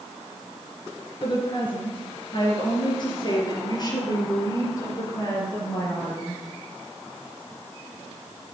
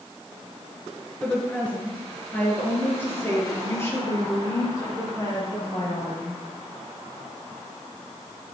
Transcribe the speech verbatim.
For the present, I have only to say that you shall be relieved of the plans of my army.